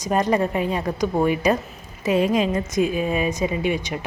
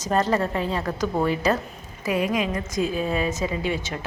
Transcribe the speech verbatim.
ചിവാറിലൊക്കെ കഴിഞ്ഞ് അകത്ത് പോയിട്ട് തേങ്ങ അങ്ങ് ചിരണ്ടി വെച്ചു കേട്ടോ.